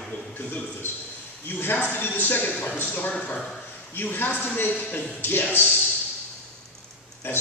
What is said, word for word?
what we can do with this. You have to do the second part. This is the harder part. You have to make a guess